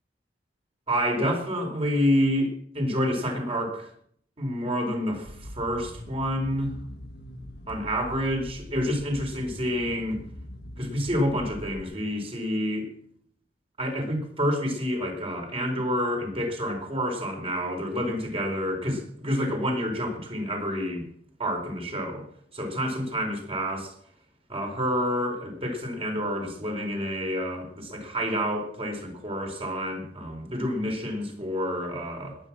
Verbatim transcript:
I definitely enjoyed the second arc more than the first one on average. It was just interesting seeing because we see a whole bunch of things. We see I, I think first we see like uh, Andor and Bix are on Coruscant now. They're living together because there's like a one year jump between every arc in the show. So time some time has passed. Uh, her and Bix and Andor are just living in a uh, this like hideout place in Coruscant. Um, they're doing missions for uh,